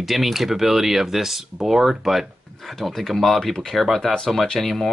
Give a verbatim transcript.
dimming capability of this board, but I don't think a lot of people care about that so much anymore.